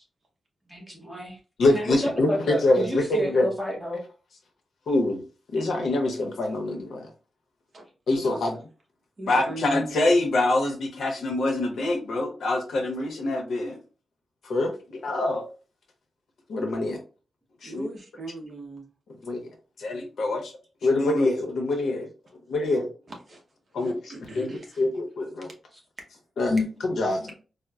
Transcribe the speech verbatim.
Makes noise. Look, Man, look, shut the look, fuck picture up. of it. You Look at scared to go the fight, bro. Who? This I ain't never scared to fight no nigga, bro. Are you so happy? Bro, I'm trying to tell you, bro. I always be catching them boys in the bank, bro. I was cutting Reese in that bit. For real? Yeah. Where the money at? Shoot. Where the money at? Tell you, bro. Watch. Where the money at? Where the money at? Where the money at? Oh, bro. Uh, good job.